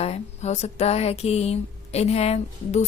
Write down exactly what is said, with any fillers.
है। हो सकता है कि इन्हें दूसरे